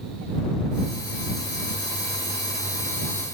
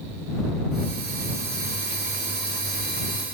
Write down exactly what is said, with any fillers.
(no speech)